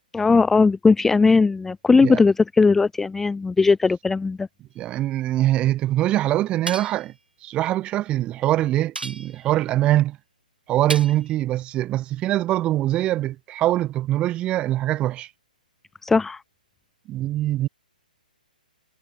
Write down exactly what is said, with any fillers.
اه اه بيكون في امان، كل يعني البوتاجازات كده دلوقتي امان وديجيتال وكلام من ده. يعني هي هي التكنولوجيا حلاوتها ان هي رايحه رايحه بيك شويه في الحوار اللي ايه، حوار الامان، حوار ان انت بس بس في ناس برضو مؤذيه بتحول التكنولوجيا لحاجات وحشه. صح. دي